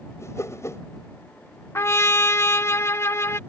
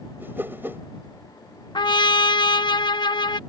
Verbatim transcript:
(no speech)